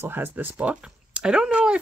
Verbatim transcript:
has this book. I don't know if